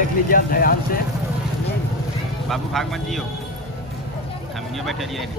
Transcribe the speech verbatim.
देख लीजिए ध्यान से। बाबू भाग मत जियो, हम यहाँ बैठे रहिए।